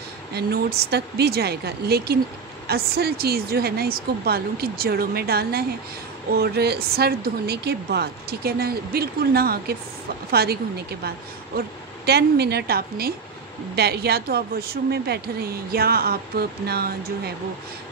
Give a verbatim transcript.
notes तक भी जाएगा, लेकिन असल चीज़ जो है ना, इसको बालों की जड़ों में डालना है और सर धोने के बाद, ठीक है ना, बिल्कुल नहा के फारिग होने के बाद, और टेन मिनट आपने या तो आप वॉशरूम में बैठे रहें या आप अपना जो है वो